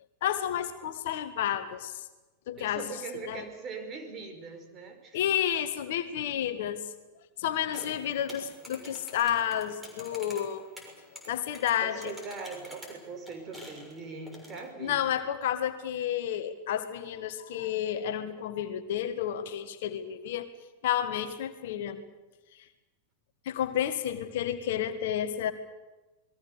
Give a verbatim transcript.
Elas são mais conservadas do que as Porque você quer dizer vividas, né? Isso, vividas. São menos vividas do, do que as do, da cidade. Da cidade, é o preconceito dele. Não, é por causa que as meninas que eram do convívio dele, do ambiente que ele vivia, realmente, minha filha, é compreensível que ele queira ter essa